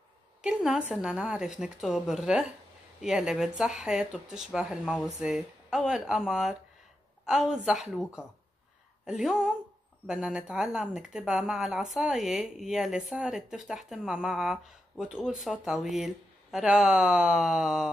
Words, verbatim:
كلنا صرنا نعرف نكتب الر يلي بتزحت وبتشبه الموزة أو القمر أو الزحلوقة. اليوم بدنا نتعلم نكتبها مع العصاية يلي صارت تفتح تمها معها وتقول صوت طويل را.